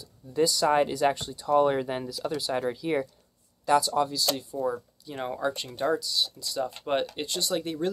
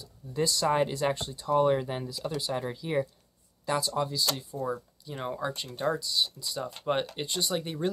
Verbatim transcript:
this side is actually taller than this other side right here, that's obviously for, you know, arching darts and stuff. But it's just like they really